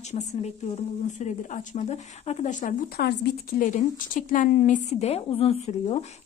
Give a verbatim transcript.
açmasını bekliyorum. Uzun süredir açmadı. Arkadaşlar bu tarz bitkilerin çiçeklenmesi de uzun sürüyor.